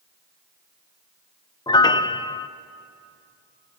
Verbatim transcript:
(no speech)